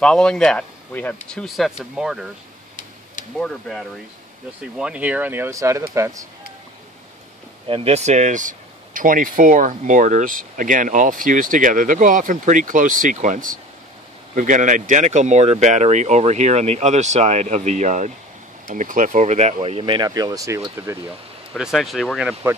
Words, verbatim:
Following that, we have two sets of mortars, mortar batteries. You'll see one here on the other side of the fence. And this is twenty-four mortars, again, all fused together. They'll go off in pretty close sequence. We've got an identical mortar battery over here on the other side of the yard, on the cliff over that way. You may not be able to see it with the video. But essentially, we're going to put